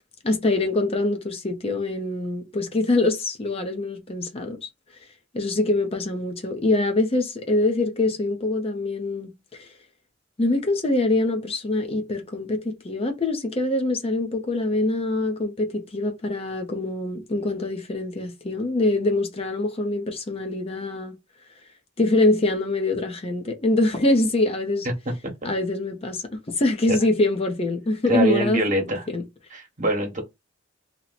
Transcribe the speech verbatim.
hasta ir encontrando tu sitio en, pues quizá los lugares menos pensados. Eso sí que me pasa mucho. Y a veces he de decir que soy un poco también, no me consideraría una persona hipercompetitiva, pero sí que a veces me sale un poco la vena competitiva para como en cuanto a diferenciación, de demostrar a lo mejor mi personalidad diferenciándome de otra gente. Entonces sí, a veces, a veces me pasa. O sea que sí, cien por ciento. Te haría en Enamorada violeta. cien por ciento. Bueno, ento-